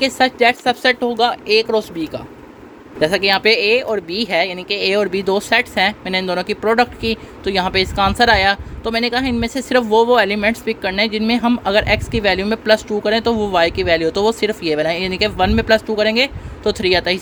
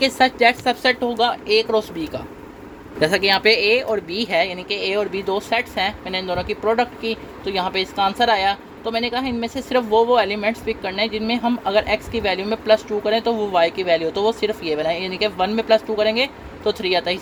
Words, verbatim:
कि such that subset होगा ए cross B का। जैसा कि यहाँ पे ए और बी है, यानी कि ए और बी दो सेट्स हैं, मैंने इन दोनों की प्रोडक्ट की तो यहाँ पे इसका आंसर आया। तो मैंने कहा इनमें से सिर्फ वो वो एलिमेंट्स पिक करने हैं जिनमें हम अगर x की वैल्यू में प्लस टू करें तो वो y की वैल्यू हो, तो वो सिर्फ ये वाला है, यानी कि वन में प्लस टू करेंगे तो थ्री आता है।